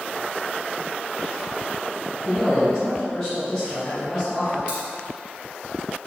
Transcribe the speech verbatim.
You know, it's not a personal discount. I must offer.